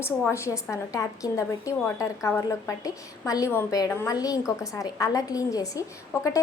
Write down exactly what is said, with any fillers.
so wash చేస్తాను, tap కింద పెట్టి వాటర్ కవర్లోకి పట్టి మళ్ళీ వంపేయడం, మళ్ళీ ఇంకొకసారి అలా క్లీన్ చేసి ఒకటే